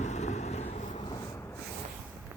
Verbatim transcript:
(no speech)